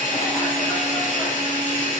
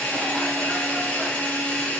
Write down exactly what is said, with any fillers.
(no speech)